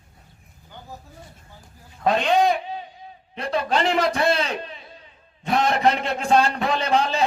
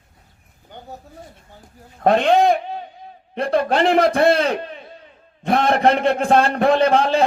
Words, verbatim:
और ये ये तो गनीमत है। झारखंड के किसान भोले भाले